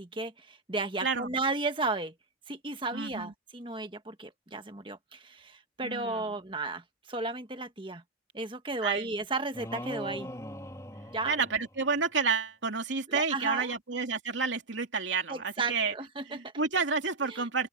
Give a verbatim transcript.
y que de ají acá Claro. nadie sabe. Sí, y sabía, Ujú. sino ella porque ya se murió. Mm. Pero nada, solamente la tía. Eso quedó Ay. ahí, esa receta quedó ahí. Ya. Bueno, pero qué bueno que la La conociste y que ajá. ahora ya puedes hacerla al estilo italiano. Así Exacto. que muchas gracias por compar